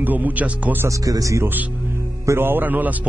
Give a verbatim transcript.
Tengo muchas cosas que deciros, pero ahora no las puedo